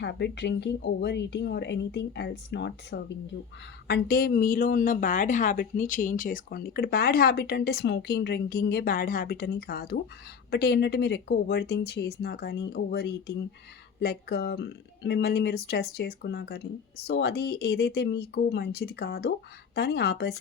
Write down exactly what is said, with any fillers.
Habit drinking, over eating or anything else not serving you. అంటే మీలో ఉన్న bad హ్యాబిట్ని change చేసుకోండి. ఇక్కడ బ్యాడ్ హ్యాబిట్ అంటే స్మోకింగ్, డ్రింకింగే బ్యాడ్ హ్యాబిట్ అని కాదు. బట్ ఏంటంటే మీరు ఎక్కువ ఓవర్ థింక్ చేసినా కానీ, ఓవర్ ఈటింగ్, లైక్ మిమ్మల్ని మీరు స్ట్రెస్ చేసుకున్నా కానీ, సో అది ఏదైతే మీకు మంచిది కాదో దాన్ని ఆపేసి